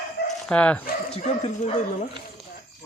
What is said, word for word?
ಹಾಂ ಚಿಕನ್ ತಿಂದಿಲ್ಲ